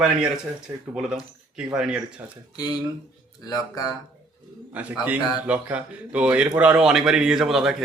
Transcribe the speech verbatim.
বাইরে নিয়ে আছে আচ্ছা একটু বলে দাও কি বাইরে নিয়ে ইচ্ছা আছে কিং লক্কা আচ্ছা কিং লক্কা তো এরপর আরো অনেকবারই নিয়ে যাবো দাদাকে